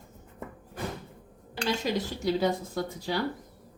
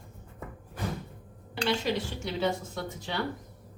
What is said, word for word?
Hemen şöyle sütle biraz ıslatacağım.